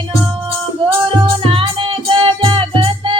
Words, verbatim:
Guru Nanak Jagat